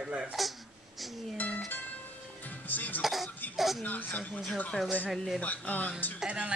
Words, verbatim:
Yeah. Seems a lot of people do not have to help her with her little arm. I don't like